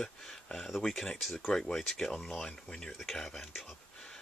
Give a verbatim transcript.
Uh, the WeConnect is a great way to get online when you're at the Caravan Club.